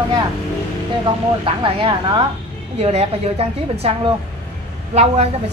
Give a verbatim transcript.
nha. Cái con mua tặng lại nha. Nó vừa đẹp và vừa trang trí bình xăng luôn. Lâu rồi mình